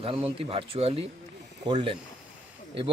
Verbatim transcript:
প্রধানমন্ত্রী ভার্চুয়ালি করলেন এবং